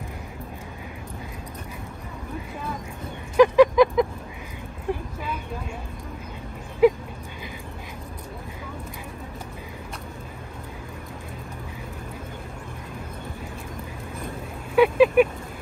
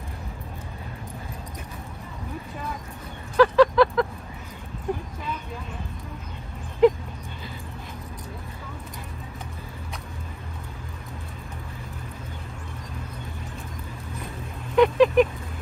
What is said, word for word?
Good job. Good job, yeah, that's good. Let's go.